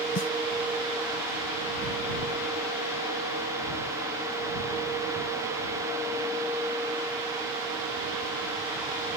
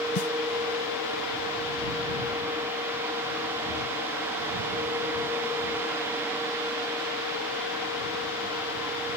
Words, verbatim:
(no speech)